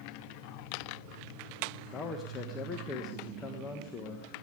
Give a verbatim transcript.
Bowers checks every case as he comes on shore.